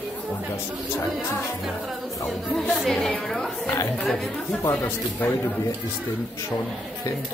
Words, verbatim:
Und das zeigt sich hier auch. Cerebro. Einfach, wie war das Gebäude, wer es denn schon kennt.